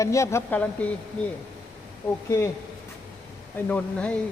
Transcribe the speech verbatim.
เงียบครับการันตีนี่โอเคไอ้นนท์ให้